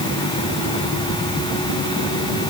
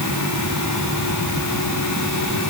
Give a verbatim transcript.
(no speech)